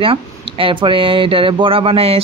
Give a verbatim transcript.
এরপরে এটারে বড়া বানায়